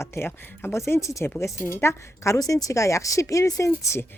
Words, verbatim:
같아요. 한번 센치 재보겠습니다. 가로 센치가 약 십일 센치,